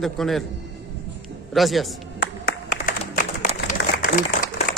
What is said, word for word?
con él. Gracias.